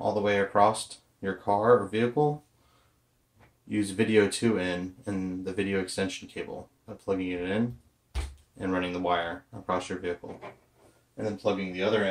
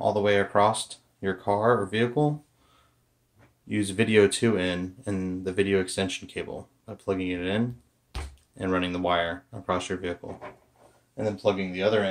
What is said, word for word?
all the way across your car or vehicle, use video two in in the video extension cable by plugging it in and running the wire across your vehicle, and then plugging the other end